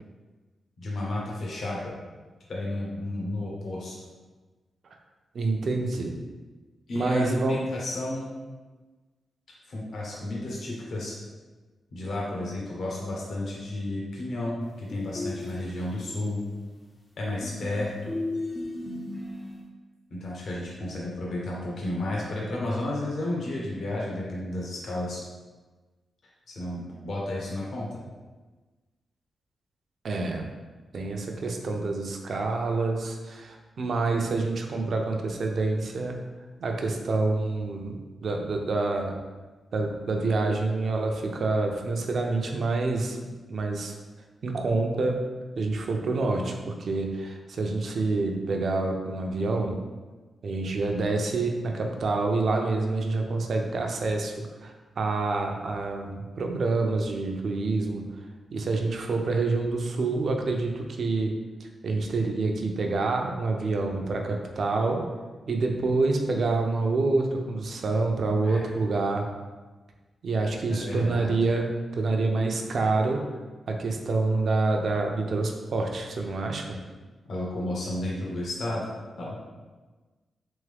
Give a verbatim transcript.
de uma mata fechada que tá aí no, no, no oposto. Entendi. E Mas a alimentação, as comidas típicas de lá, por exemplo, eu gosto bastante de pinhão, que tem bastante na região do sul, é mais perto, então acho que a gente consegue aproveitar um pouquinho mais. Para ir para o Amazonas, às vezes é um dia de viagem, dependendo das escalas. Você não bota isso na conta? É, tem essa questão das escalas, mas se a gente comprar com antecedência, a questão da, da, da, da- da viagem ela fica financeiramente mais, mais em conta se a gente for para o norte, porque se a gente pegar um avião, a gente já desce na capital e lá mesmo a gente já consegue ter acesso a, a programas de turismo. E se a gente for para a região do sul, eu acredito que a gente teria que pegar um avião para a capital e depois pegar uma outra condução para outro lugar. E acho que É isso verdade. tornaria, tornaria mais caro a questão da, da- do transporte, você não acha? A locomoção dentro do estado? Não.